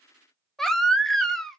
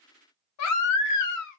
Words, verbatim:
(no speech)